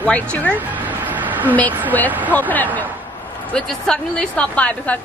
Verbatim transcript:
white sugar mixed with coconut milk, which is suddenly stopped by because